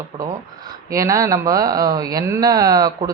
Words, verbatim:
சாப்பிடுவோம். ஏன்னா நம்ம எண்ணெய் கொடு